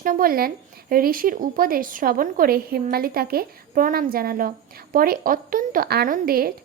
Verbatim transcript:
কৃষ্ণ বললেন, ঋষির উপদেশ শ্রবণ করে হেমমালি তাকে প্রণাম জানালো। পরে অত্যন্ত আনন্দে